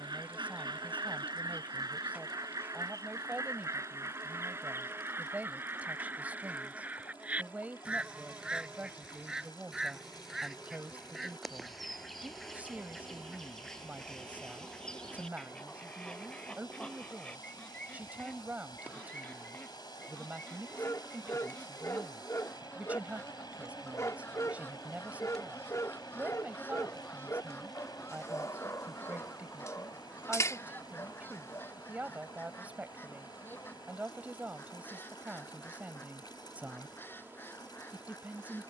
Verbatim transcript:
I made a sign with his hand to the matron, which said, "I have no further need of you, you may go." The bailiff touched the strings. The wave network fell vertically into the water and closed the equal. "Do you seriously mean, my dear sir, to marry Missus Mary? Open the door." She turned round to the two men with a magnificent impudence of the moon, which in her happiest moments she had never surpassed. "Where may father come with me?" I answered with great dignity. I shall tell him the truth. The other bowed respectfully, and offered his arm to assist the Count in descending. Sighed. "It depends entirely